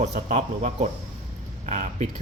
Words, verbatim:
กด stop หรือว่ากดปิด